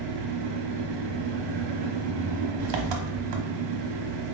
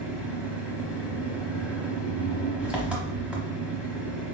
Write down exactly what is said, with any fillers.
(no speech)